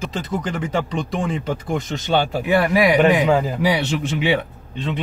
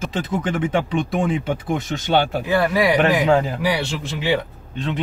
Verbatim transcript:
To je tako, da bi ta Plutoni pa tako še šla, ja, ne, brez ne, znanja. Ne, žonglirati.